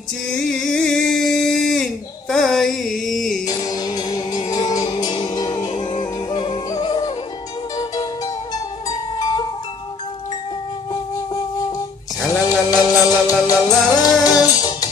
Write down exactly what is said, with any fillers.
Cintaimu. La la la la la la la la.